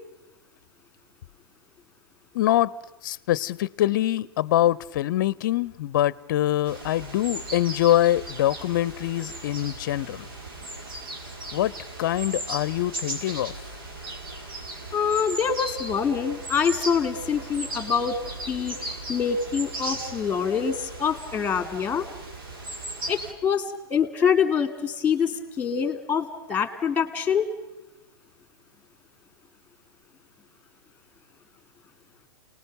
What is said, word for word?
Not specifically about filmmaking, but uh, I do enjoy documentaries in general. What kind are you thinking of? Uh, there was one I saw recently about the making of Lawrence of Arabia. It was incredible to see the scale of that production.